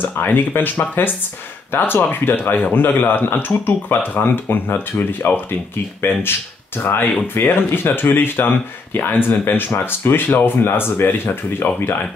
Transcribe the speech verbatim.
einige Benchmark-Tests. Dazu habe ich wieder drei heruntergeladen, Antutu, Quadrant und natürlich auch den Geekbench drei. Und während ich natürlich dann die einzelnen Benchmarks durchlaufen lasse, werde ich natürlich auch wieder ein